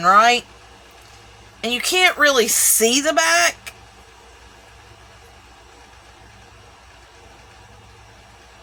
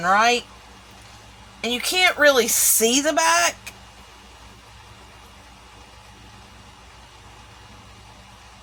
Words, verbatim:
right? And you can't really see the back.